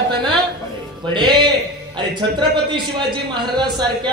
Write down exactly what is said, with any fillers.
बडे अरे छत्रपती शिवाजी महाराज सारख्या